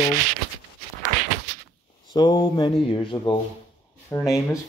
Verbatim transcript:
So many years ago. Her name is